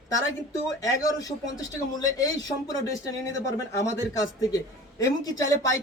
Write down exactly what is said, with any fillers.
তারা কিন্তু এগারোশো পঞ্চাশ টাকা মূল্যে এই সম্পূর্ণ ড্রেসটা নিয়ে নিতে পারবেন আমাদের কাছ থেকে। এমনকি চাইলে পাই